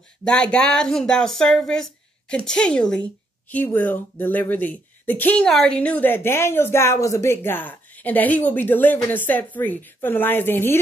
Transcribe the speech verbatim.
Thy God whom thou servest continually, he will deliver thee. The king already knew that Daniel's God was a big God and that he will be delivered and set free from the lion's den. He